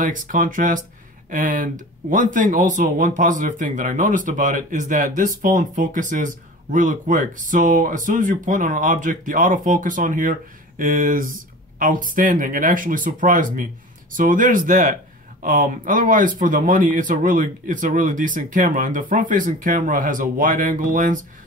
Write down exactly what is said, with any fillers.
Nice contrast. And one thing also, one positive thing that I noticed about it is that this phone focuses really quick. So as soon as you point on an object, the autofocus on here is outstanding. It actually surprised me. So there's that. Um, otherwise, for the money, it's a really it's a really decent camera. And the front-facing camera has a wide-angle lens,